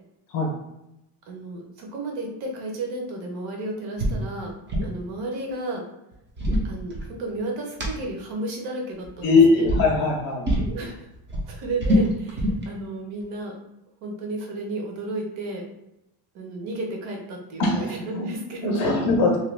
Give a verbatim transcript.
はい。あの、そこまで行って懐中電灯で周りを照らしたら、あの、周りが、あの、ほんと見渡す限り羽虫だらけだったんですね。ええ、はいはいはい。それで、あの、みんなほんとにそれに驚いて、あの、逃げて帰ったっていう思い出なんですけど。